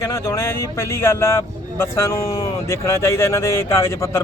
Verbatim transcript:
ਕਹਿਣਾ ਚਾਹੁੰਦੇ ਆ ਜੀ, ਪਹਿਲੀ ਗੱਲ ਆ ਬੱਸਾਂ ਨੂੰ ਦੇਖਣਾ ਚਾਹੀਦਾ ਇਹਨਾਂ ਦੇ ਕਾਗਜ਼ ਪੱਤਰ